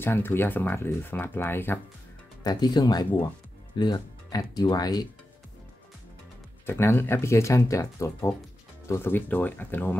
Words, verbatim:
ชั่น Tuya Smart หรือ Smart Light ครับแต่ที่เครื่องหมายบวกเลือก Add Device จากนั้นแอปพลิเคชันจะตรวจพบตัวสวิตช์โดยอัตโนมัติ